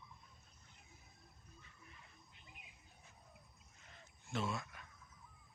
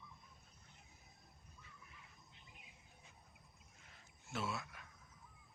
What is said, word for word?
ดู